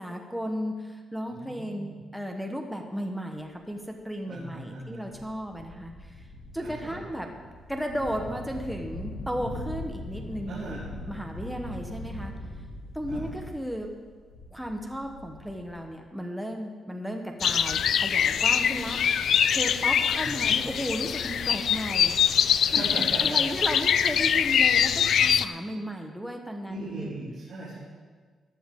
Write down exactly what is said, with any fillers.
สากล ร้องเพลง เอ่อ ในรูปแบบใหม่ ๆ อะค่ะ เพลงสตริงใหม่ ๆ ที่เราชอบอะนะคะ จนกระทั่งแบบกระโดดมาจนถึงโตขึ้นอีกนิดหนึ่ง อยู่อะฮะ มหาวิทยาลัย ใช่ไหมคะ ตรงนี้ก็คือความชอบของเพลงเราเนี่ย มันเริ่ม มันเริ่มกระจายขยายกว้างขึ้นแล้ว K-pop เข้ามานี่ โอ้โฮ รู้สึกมันแปลกใหม่ มันเป็นอะไรที่เราไม่เคยได้ยินเลย แล้วเป็นภาษาใหม่ ๆ ด้วยตอนนั้น อือ อืม ใช่ ๆ